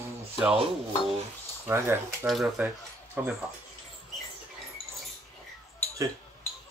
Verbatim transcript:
小鹿，来给在这飞，后面跑，去。